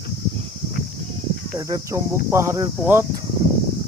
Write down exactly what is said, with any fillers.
এটা চম্বুক পাহাড়ের পথ।